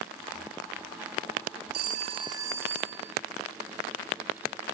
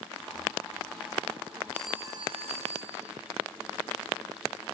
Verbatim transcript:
(no speech)